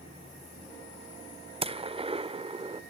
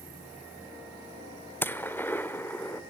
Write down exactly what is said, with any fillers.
(no speech)